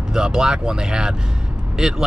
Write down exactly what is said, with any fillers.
the black one they had, it like